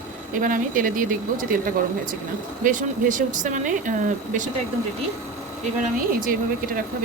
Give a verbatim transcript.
এবার আমি তেলে দিয়ে দেখবো যে তেলটা গরম হয়েছে কিনা। বেসন ভেসে উঠছে মানে বেসনটা একদম রেডি। এবার আমি এই যে এভাবে কেটে রাখা